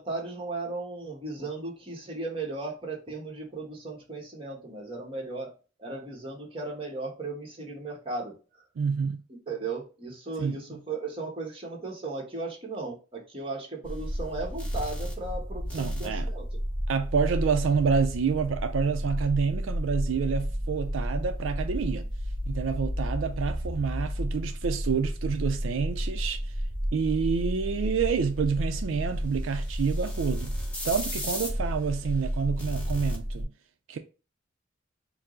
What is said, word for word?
comentários não eram visando o que seria melhor para termos de produção de conhecimento, mas eram melhor, era visando o que era melhor para eu me inserir no mercado. Uhum. Entendeu? Isso, isso, foi, isso é uma coisa que chama atenção. Aqui eu acho que não. Aqui eu acho que a produção é voltada para a produção não, de conhecimento. É. A pós-graduação no Brasil, a pós-graduação acadêmica no Brasil, ela é voltada para a academia. Então ela é voltada para formar futuros professores, futuros docentes. E é isso, produzir conhecimento, publicar artigo, a rodo. Tanto que quando eu falo assim, né, quando eu comento que